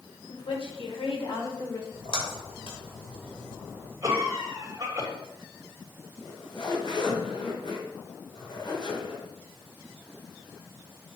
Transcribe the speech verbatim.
with which he hurried out of the room.